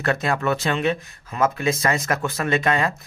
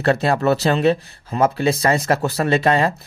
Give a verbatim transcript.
करते हैं, आप लोग अच्छे होंगे। हम आपके लिए साइंस का क्वेश्चन लेकर आए हैं।